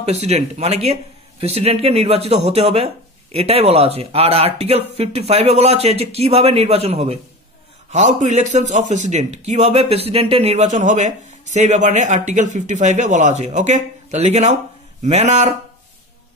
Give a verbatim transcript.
President মানে কি প্রেসিডেন্টকে নির্বাচিত হতে হবে এটাই বলা আছে। আর আর্টিকেল ফিফটি ফাইভ এ বলা আছে যে কিভাবে নির্বাচন হবে, how to elections of president, কিভাবে প্রেসিডেন্টের নির্বাচন হবে সেই ব্যাপারে আর্টিকেল ফিফটি ফাইভ এ বলা আছে। ওকে, তাহলে লিখে নাও ম্যানার